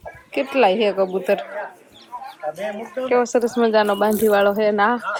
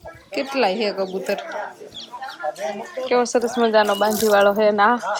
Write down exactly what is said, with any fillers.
કેટલાય છે કબૂતર. કેવો સરસ મજાનો બાંધી વાળો હે ના